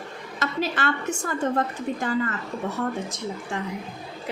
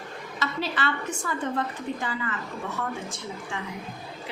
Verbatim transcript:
अपने आप के साथ वक्त बिताना आपको बहुत अच्छा लगता है।